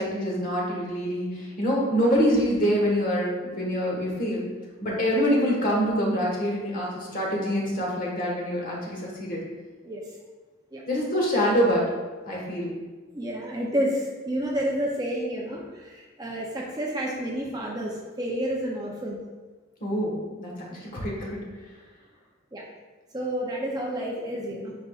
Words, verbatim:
it is not really, you know, nobody is really there when you are when you're you fail, but everybody will come to congratulate and ask strategy and stuff like that when you actually succeeded. Yes. Yeah. There is no shadow, but I feel. Yeah, it is. You know, there is a saying, you know, uh, success has many fathers, failure is an orphan. Oh, that's actually quite good. Yeah. So that is how life is, you know.